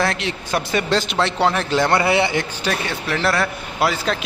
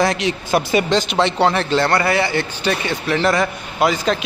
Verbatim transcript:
है कि सबसे बेस्ट बाइक कौन है, ग्लैमर है या एक्सटेक स्प्लेंडर है और इसका